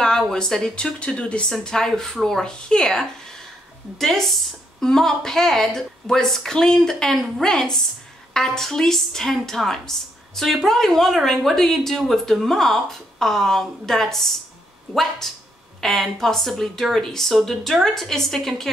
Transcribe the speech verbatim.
hours that it took to do this entire floor here, this mop head was cleaned and rinsed at least ten times. So you're probably wondering, what do you do with the mop um, that's wet and possibly dirty? So the dirt is taken care of